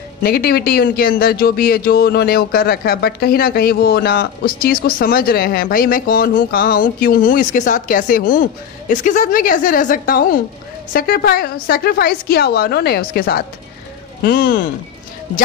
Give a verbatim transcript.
Negativity उनके अंदर जो भी है, जो उन्होंने वो कर रखा है, बट कहीं ना कहीं वो ना उस चीज़ को समझ रहे हैं। भाई मैं कौन हूँ, कहाँ हूँ, क्यों हूँ, इसके साथ कैसे हूँ, इसके साथ मैं कैसे रह सकता हूँ। सेक्रीफाइस सेक्रीफाइस किया हुआ उन्होंने उसके साथ। हम्म